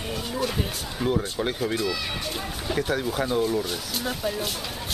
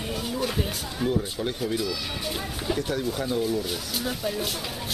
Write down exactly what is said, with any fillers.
Lourdes. Lourdes, Colegio Virú. ¿Qué está dibujando Lourdes? Una paloma.